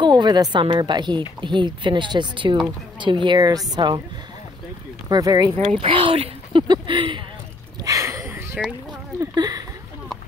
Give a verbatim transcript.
school over the summer, but he, he finished his two, two years, so we're very, very proud. Sure you are.